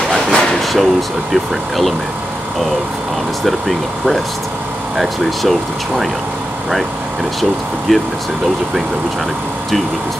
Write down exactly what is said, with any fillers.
I think it shows a different element of, um, instead of being oppressed, actually it shows the triumph, right? And it shows the forgiveness, and those are things that we're trying to do with this